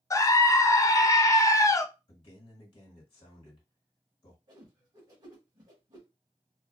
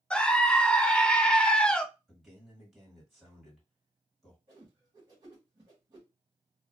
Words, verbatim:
Again and again it sounded. Oh.